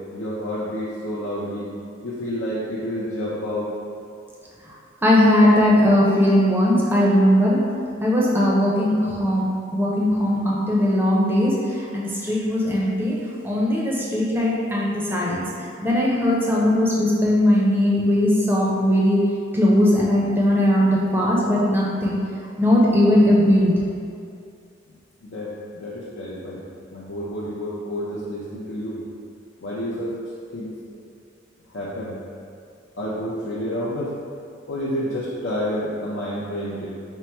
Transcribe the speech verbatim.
Your heart beats so loudly, you feel like it will jump out. I had that uh, feeling once. I remember I was uh, walking home, walking home after the long days, and the street was empty, only the street light and the silence. Then I heard someone was whispering my name very soft, very close, and I turned around fast, but nothing, not even a wind. That that is terrifying. My whole body was cold just listening to you. Why do such things happen? Are ghosts really around us? Or is it just tired a mind playing trick?